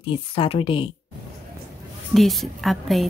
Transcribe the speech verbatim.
this Saturday. This update